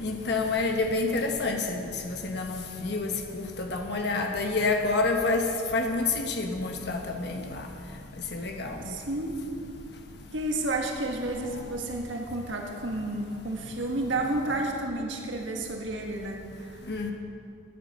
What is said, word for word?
Então ele é bem interessante, se você ainda não viu esse curta, dá uma olhada. E agora vai, faz muito sentido mostrar também lá, vai ser legal. Sim. E é isso, eu acho que às vezes você entrar em contato com, com o filme dá vontade também de escrever sobre ele, né? Hum.